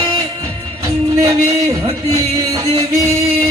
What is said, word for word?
દેવી હતી દેવી